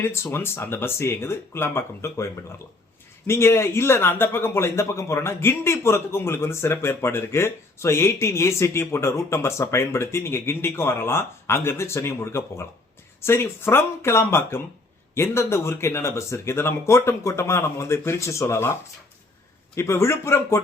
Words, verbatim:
Minutes once அந்த bus இயங்குது, குலாம்பாக்கம் to Koyambedu வரலாம். நீங்க இல்ல நான் அந்த பக்கம் போல இந்த பக்கம் போறேன்னா கிண்டி போறதுக்கு உங்களுக்கு வந்து சிறப்பு ஏற்பாடு இருக்கு. சோ எயிட்டீன் ஏசிடி போன்ற ரூட் நம்பர்ஸை பயன்படுத்தி நீங்க கிண்டிக்கும் வரலாம், அங்கிருந்து சென்னை முழுக்க போகலாம். சரி, ஃப்ரம் கிளாம்பாக்கம் எந்தெந்த ஊருக்கு என்னென்ன பஸ் இருக்கு, இதை நம்ம கோட்டம் கோட்டமா நம்ம வந்து பிரிச்சு சொல்லலாம். இப்ப விழுப்புரம்